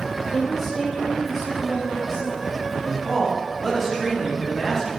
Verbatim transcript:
In this state, oh, let us train them to the master.